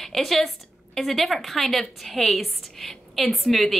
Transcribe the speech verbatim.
It's just, it's a different kind of taste in smoothies.